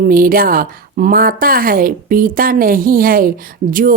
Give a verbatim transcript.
मेरा माता है पिता नहीं है जो